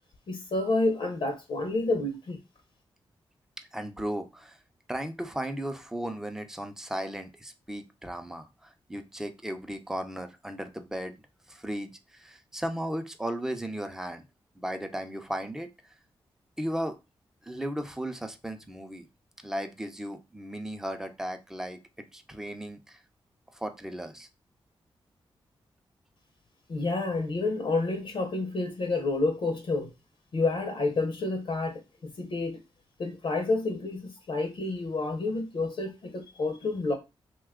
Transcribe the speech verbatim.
We survive, and that's only the victory. And bro, trying to find your phone when it's on silent is peak drama. You check every corner, under the bed, fridge. Somehow it's always in your hand. By the time you find it, you have lived a full suspense movie. Life gives you mini heart attack like it's training for thrillers. Yeah, and even online shopping feels like a roller coaster. You add items to the cart, hesitate, then prices increases slightly. You argue with yourself like a courtroom law.